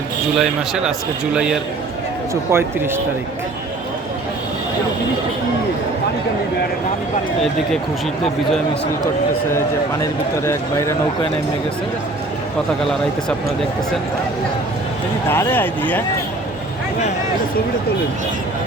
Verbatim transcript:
জুলাই মাসের আজকে জুলাইয়ের পঁয়ত্রিশ তারিখ। এদিকে খুশিতে বিজয় মিছিল করতেছে, যে পানির ভিতরে এক বাইরে নৌকায় নেমে গেছে, পতাকা লড়াইতেছে, আপনারা দেখতেছেন।